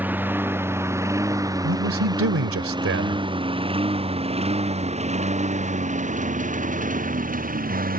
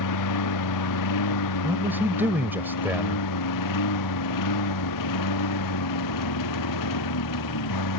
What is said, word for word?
What was he doing just then?